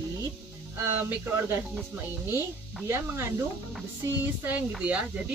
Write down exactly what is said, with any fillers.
e, mikroorganisme ini dia mengandung besi, seng gitu ya. Jadi